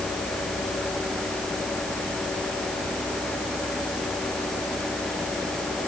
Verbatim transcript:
(no speech)